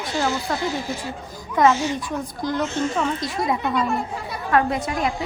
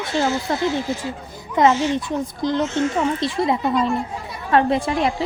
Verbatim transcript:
সেই অবস্থাতেই দেখেছি। তার আগে রিচুয়ালসগুলো কিন্তু আমার কিছুই দেখা হয়নি। আর বেচারি এত